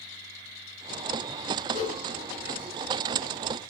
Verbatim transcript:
(no speech)